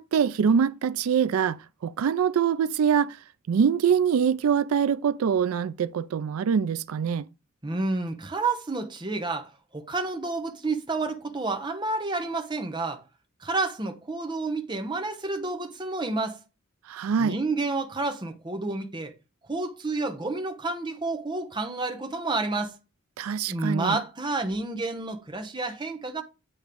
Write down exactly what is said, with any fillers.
って広まった知恵が他の動物や人間に影響を与えることなんてこともあるんですかね？うーん、カラスの知恵が他の動物に伝わることはあまりありませんが、カラスの行動を見て真似する動物もいます。はい。人間はカラスの行動を見て、交通やゴミの管理方法を考えることもあります。確かに。また人間の暮らしや変化が